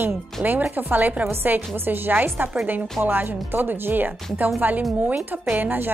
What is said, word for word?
Lembra que eu falei pra você que você já está perdendo colágeno todo dia? Então vale muito a pena já